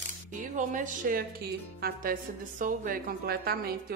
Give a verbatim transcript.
E vou mexer aqui até se dissolver completamente